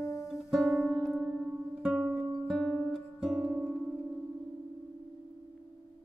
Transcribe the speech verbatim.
(no speech)